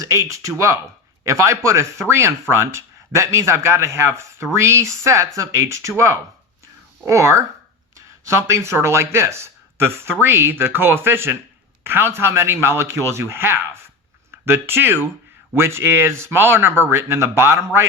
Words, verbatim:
H two O. If I put a three in front, that means I've got to have three sets of H two O. Or something sort of like this. The three, the coefficient, counts how many molecules you have. The two, which is smaller number written in the bottom right